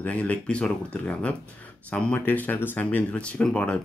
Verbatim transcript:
leg piece ஓட கொடுத்திருக்காங்க. செம்ம டேஸ்டா இருக்கு. Champion chicken pakoda